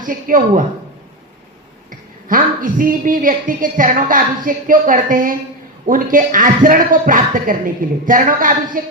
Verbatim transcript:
क्यों हुआ? हम किसी भी व्यक्ति के चरणों का अभिषेक क्यों करते हैं? उनके आचरण को प्राप्त करने के लिए। चरणों का अभिषेक